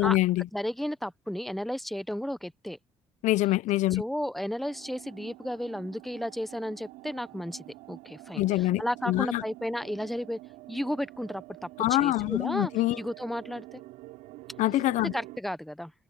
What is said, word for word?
ఆ! అవునండి అండి. జరిగిన తప్పుని అనలైజ్ చేయటం గూడా ఒక ఎత్తే. నిజమే. నిజమే. సో, అనలైజ్ చేసి డీప్‌గా వెళ్లి అందుకే ఇలా చేశానని చెప్తే నాకు మంచిదే. ఓకే. ఫైన్. నిజంగానే. అలా కాకుండా ఆ! పైపైన ఇలా జరిగిపోయి ఈగో పెట్టుకుంటారు. అప్పుడు తప్పు ఆ! చేసి కూడా అమ్మో! అది ఈగోతో మాట్లాడితే అదే కదా! అది కరెక్ట్ గాదు గదా!